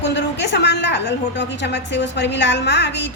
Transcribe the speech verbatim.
कुंदरू के समान हलल होठों की चमक से उस पर भी लाल माँ आ गई।